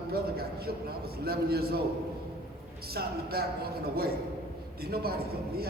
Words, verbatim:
My brother got killed when I was eleven years old. Shot in the back walking away. Did nobody help me out?